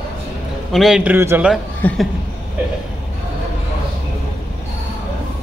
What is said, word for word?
उनका इंटरव्यू चल रहा है।